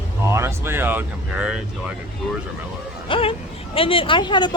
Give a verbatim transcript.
Honestly, I would compare it to like a Coors or Miller. All right. And then I had a